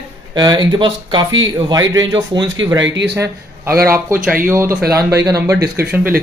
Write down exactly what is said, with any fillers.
इनके पास काफ़ी wide range of phones की वैरायटीज़ हैं। अगर आपको चाहिए हो तो फैज़ान भाई का नंबर डिस्क्रिप्शन पे